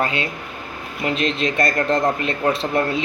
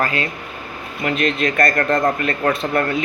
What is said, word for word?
आहे, म्हणजे जे काय करतात आपले व्हॉट्सअपला